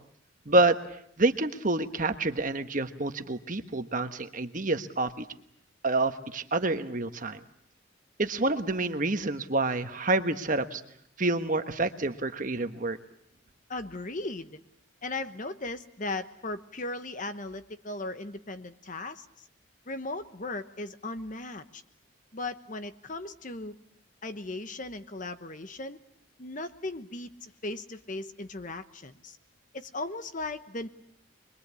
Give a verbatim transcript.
but they can fully capture the energy of multiple people bouncing ideas off each, off each other in real time. It's one of the main reasons why hybrid setups feel more effective for creative work. Agreed. And I've noticed that for purely analytical or independent tasks, remote work is unmatched. But when it comes to ideation and collaboration, nothing beats face to face interactions. It's almost like the